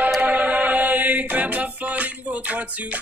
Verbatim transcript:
Grab my phone in World War Two.